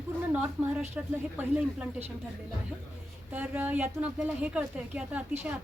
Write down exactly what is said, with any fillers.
पूर्ण नॉर्थ महाराष्ट्रातलं हे पहिलं इम्प्लांटेशन ठरलेलं आहे. तर यातून आपल्याला हे कळतं आहे की आता अतिशय